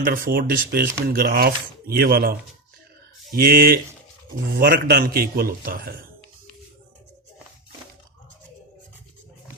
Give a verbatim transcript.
Under force displacement graph ये वाला, ये वर्क डन के इक्वल होता है।